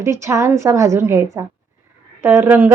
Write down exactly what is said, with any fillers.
अगदी छानसा भाजून घ्यायचा. तर रंग